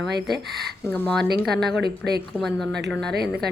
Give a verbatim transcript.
అయితే ఇంకా మార్నింగ్ కన్నా కూడా ఇప్పుడే ఎక్కువ మంది ఉన్నట్లున్నారు. ఎందుకంటే